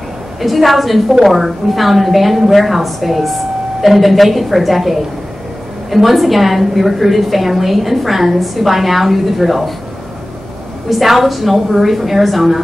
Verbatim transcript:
In two thousand four, we found an abandoned warehouse space that had been vacant for a decade. And once again, we recruited family and friends who by now knew the drill. We salvaged an old brewery from Arizona